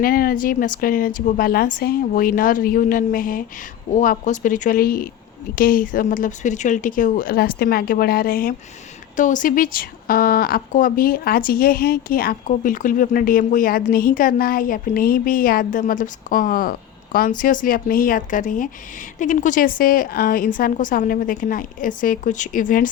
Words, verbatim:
Energy masculine energy वो balance है, वो इनर यूनियन में है, वो आपको स्पिरिचुअली के मतलब स्पिरिचुअलिटी के रास्ते में आगे बढ़ा रहे हैं। तो उसी बीच आपको अभी आज ये है कि आपको बिल्कुल भी अपने डीएम को याद नहीं करना है, या फिर नहीं भी याद मतलब कॉन्शियसली आप नहीं याद कर रही हैं, लेकिन कुछ ऐसे इंसान को सामने में देखना, ऐसे कुछ इवेंट्स